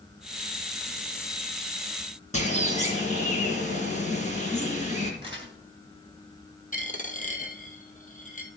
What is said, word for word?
(no speech)